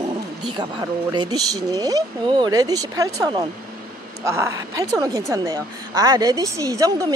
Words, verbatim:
어, 네가 바로 레디시니? 오, 레디시 팔천 원. 아, 팔천 원 괜찮네요. 아, 레디시 이 정도면